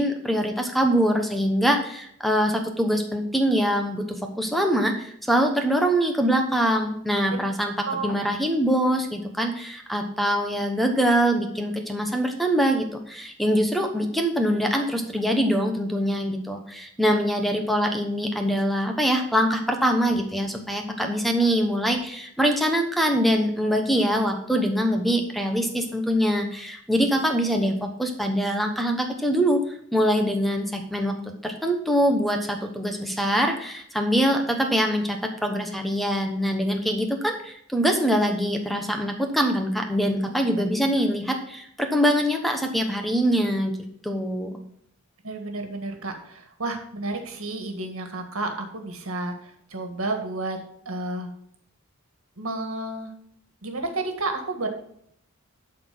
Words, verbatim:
prioritas kabur, sehingga uh, satu tugas penting yang butuh fokus lama selalu terdorong nih ke belakang. Nah, perasaan takut dimarahin bos gitu kan, atau ya gagal bikin kecemasan bertambah gitu, yang justru bikin penundaan terus terjadi dong tentunya gitu. Nah, menyadari pola ini adalah apa ya, langkah pertama gitu ya, supaya kakak bisa nih mulai merencanakan dan membagi ya waktu dengan lebih realistis tentunya. Jadi kakak bisa deh fokus pada langkah-langkah kecil dulu, mulai dengan segmen waktu tertentu buat satu tugas besar, sambil tetap ya mencatat progres harian. Nah, dengan kayak gitu kan tugas nggak lagi terasa menakutkan kan kak, dan kakak juga bisa nih lihat perkembangan nyata setiap harinya gitu. Benar-benar benar Kak. Wah, menarik sih idenya Kakak. Aku bisa coba buat eh me gimana tadi Kak? Aku buat